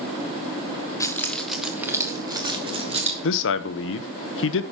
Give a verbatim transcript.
This, I believe, he did